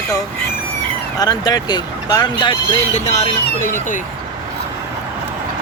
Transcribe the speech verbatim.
Ito, parang dark eh. Parang dark gray. Ganda nga rin ang kulay nito eh.